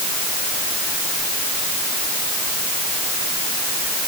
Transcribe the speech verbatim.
(no speech)